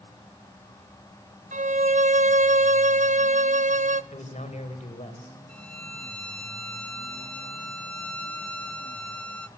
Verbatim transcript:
It was now nearly due west.